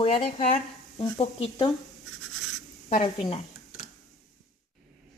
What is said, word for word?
Voy a dejar un poquito para el final.